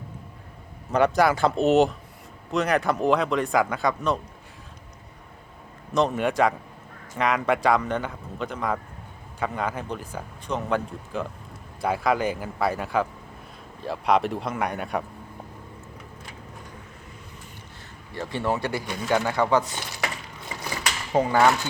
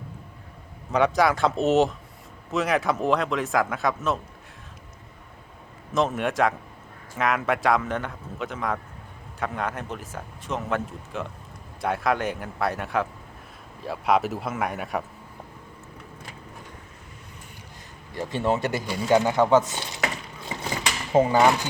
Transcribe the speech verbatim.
มารับจ้างทำอูพูดง่ายๆทำอูให้บริษัทนะครับนอกนอกเหนือจากงานประจำแล้วนะครับผมก็จะมาทำงานให้บริษัทช่วงวันหยุดก็จ่ายค่าแรงกันไปนะครับเดี๋ยวพาไปดูข้างในนะครับเดี๋ยวพี่น้องจะได้เห็นกันนะครับว่าห้องน้ำที่